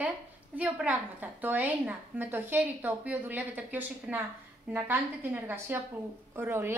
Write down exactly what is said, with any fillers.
Δύο πράγματα. Το ένα, με το χέρι το οποίο δουλεύετε πιο συχνά, να κάνετε την εργασία που ρολά